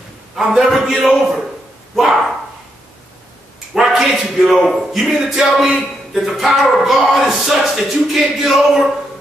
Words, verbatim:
I'll never get over it. Why? Why can't you get over it? You mean to tell me that the power of God is such that you can't get over